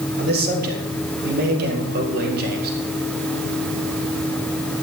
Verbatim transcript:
On this subject, we may again quote William James.